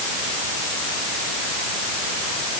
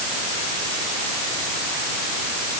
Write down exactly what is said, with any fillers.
(no speech)